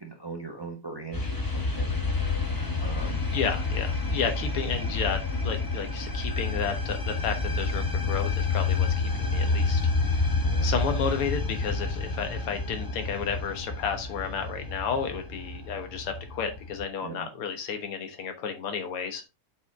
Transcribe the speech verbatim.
can own your own branch or something. Um, yeah, yeah, yeah. Keeping and yeah, like like you said, keeping that uh, the fact that there's room for growth is probably what's keeping me at least yeah. somewhat motivated. Because if if I if I didn't think I would ever surpass where I'm at right now, it would be I would just have to quit because I know I'm yeah. not really saving anything or putting money away.